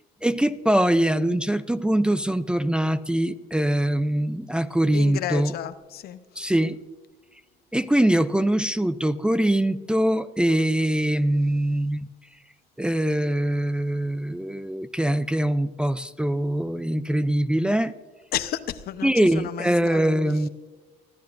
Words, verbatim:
e che poi ad un certo punto son tornati ehm, a In Corinto. Grecia, sì. Sì. E quindi ho conosciuto Corinto e, mh, eh, che, che è un posto incredibile. Non ci sono e mai stata. ehm,